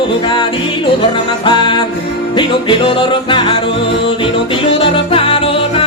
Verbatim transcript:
Di non ti lo do rosaro, di non ti lo do rosaro.